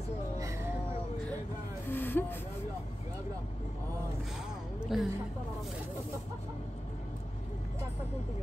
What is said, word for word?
싹싹 꼴등이야.